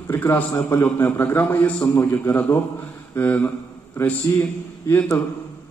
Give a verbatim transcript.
Прекрасная полетная программа есть со многих городов э, России. И это